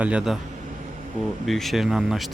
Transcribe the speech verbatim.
İtalya'da bu büyük şehrin anlaştığı